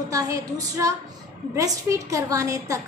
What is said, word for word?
होता है, दूसरा ब्रेस्ट फीड करवाने तक